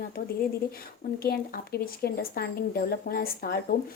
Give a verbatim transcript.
तो धीरे धीरे उनके एंड आपके बीच की अंडरस्टैंडिंग डेवलप होना स्टार्ट हो